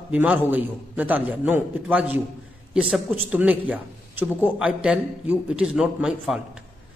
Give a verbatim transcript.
बीमार हो गई हो। Natalia, no it was you, ये सब कुछ तुमने किया। चुबुको, I tell you it is not my fault.